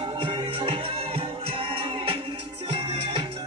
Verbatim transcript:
(no speech)